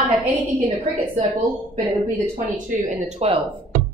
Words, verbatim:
I don't have anything in the cricket circle, but it would be the twenty-two and the twelve.